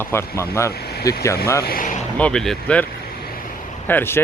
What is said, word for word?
Apartmanlar, dükkanlar, mobiletler, her şey